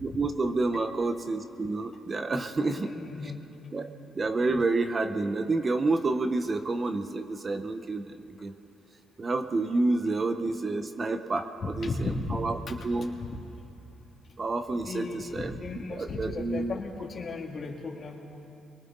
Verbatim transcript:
Most of them are cultists, you know. They are, they are very, very hardened. I think uh, most of all these uh, common insecticide don't kill them again. You have to use uh, all these uh, sniper, all these uh, powerful, powerful The, insecticide. the that mosquitoes that they're doesn't. probably putting on bulletproof now.